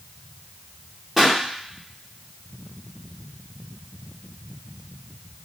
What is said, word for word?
(no speech)